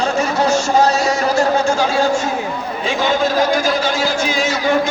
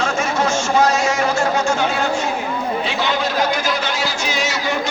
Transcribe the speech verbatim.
দীর্ঘ সময় এই রোদের মধ্যে দাঁড়িয়ে আছি, এই গরমের মধ্যে দাঁড়িয়ে আছি, এই